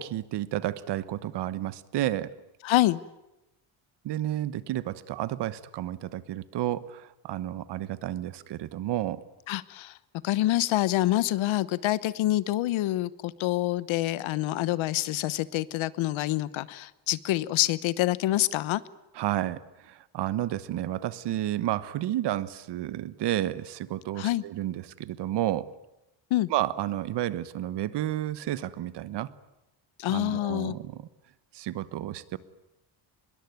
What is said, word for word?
聞いていただきたいことがありまして、はい。でね、できればちょっとアドバイスとかもいただけると、あの、ありがたいんですけれども。あ、わかりました。じゃあ、まずは具体的にどういうことで、あの、アドバイスさせていただくのがいいのか、じっくり教えていただけますか？はい。あのですね、私、まあ、フリーランスで仕事をはい。しているんですけれども、うん。まあ、あの、いわゆるそのウェブ制作みたいな、ああの、あ、仕事をして